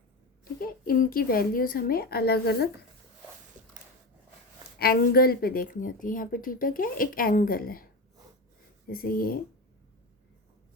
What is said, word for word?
ठीक है, इनकी वैल्यूज़ हमें अलग अलग एंगल पे देखनी होती है। यहाँ पे थीटा क्या है, एक एंगल है, जैसे ये